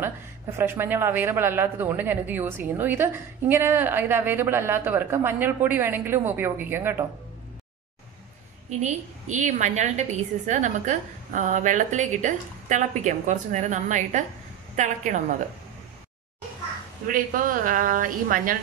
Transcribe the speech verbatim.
Fresh മഞ്ഞൾ available അല്ലാത്തത് കൊണ്ട് ഞാനിത് യൂസ് ചെയ്യുന്നു. ഇത് ഇങ്ങനെ ഇത് അവൈലബിൾ അല്ലാത്തവർക്ക് മഞ്ഞൾപ്പൊടി വേണമെങ്കിലും ഉപയോഗിക്കാം കേട്ടോ. ഇനി ഈ മഞ്ഞളിന്റെ പീസസ് നമുക്ക് വെള്ളത്തിലേക്കിട്ട് തിളപ്പിക്കാം. കുറച്ചു നേരം നന്നായിട്ട് തിളയ്ക്കണം. അത് ഇവിടെ ഇപ്പോൾ ഈ മഞ്ഞൾ